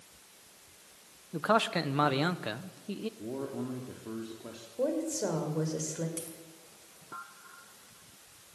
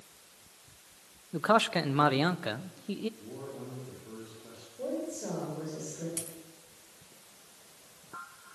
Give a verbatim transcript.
Lukashka and Marianka, he... Vorontsov was a slip.